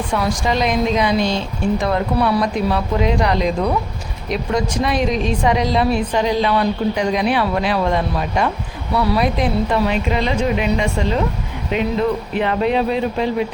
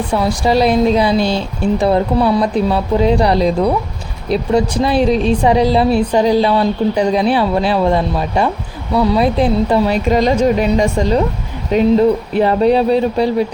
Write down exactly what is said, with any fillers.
సంవత్సరాలు అయింది కానీ ఇంతవరకు మా అమ్మ తిమ్మాపూరే రాలేదు. ఎప్పుడొచ్చినా ఈసారి వెళ్దాం ఈసారి వెళ్దాం అనుకుంటుంది కానీ అవ్వనే అవ్వదన్నమాట. మా అమ్మ అయితే ఎంత మైక్రాలో చూడండి, అసలు రెండు యాభై యాభై రూపాయలు పెట్టి